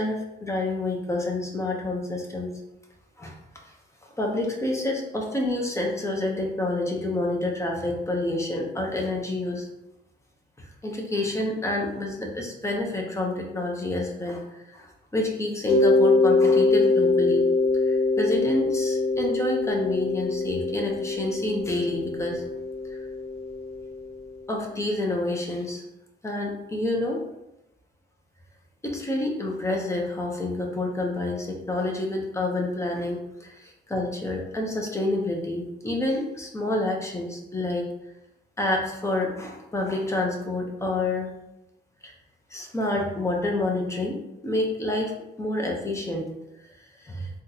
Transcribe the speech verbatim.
Self-driving vehicles and smart home systems. Public spaces often use sensors and technology to monitor traffic, pollution, or energy use. Education and business benefit from technology as well, which keeps Singapore competitive globally. Residents enjoy convenience, safety, and efficiency in daily because of these innovations. And you know, it's really impressive how Singapore combines technology with urban planning, culture, and sustainability. Even small actions like apps for public transport or smart water monitoring make life more efficient.